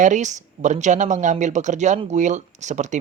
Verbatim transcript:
Harris berencana mengambil pekerjaan Guild seperti